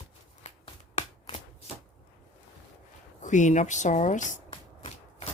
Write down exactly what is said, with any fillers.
Queen of Swords